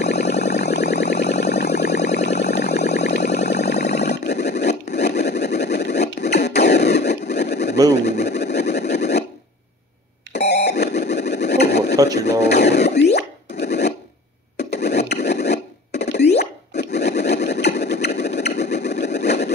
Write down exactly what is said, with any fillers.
Boom. What touchy long.